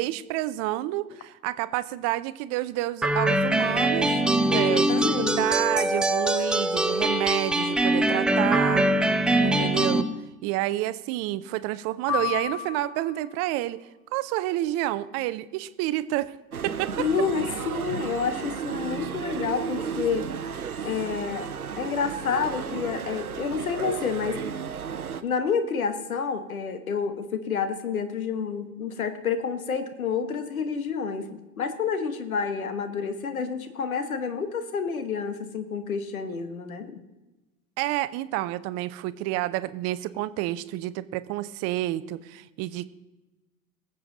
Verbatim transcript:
desprezando a capacidade que Deus deu aos humanos é, de estudar, de evoluir, de remédios, de poder tratar, entendeu? E aí, assim, foi transformador. E aí, no final, eu perguntei pra ele, qual a sua religião? Aí ele, espírita. Não, é sim, eu acho isso muito legal, porque é, é engraçado que, é, eu não sei você, mas na minha criação, é, eu, eu fui criada assim dentro de um, um certo preconceito com outras religiões. Mas quando a gente vai amadurecendo, a gente começa a ver muita semelhança assim, com o cristianismo, né? É, então, eu também fui criada nesse contexto de ter preconceito e de